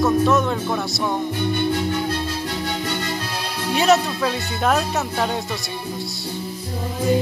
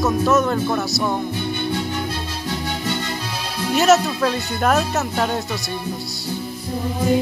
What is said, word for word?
con todo el corazón. Y era tu felicidad cantar estos himnos.